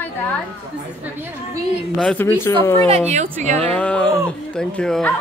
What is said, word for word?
Hi Dad, this is Vivian. We, nice to meet we you. We suffered at Yale together. Uh, thank you.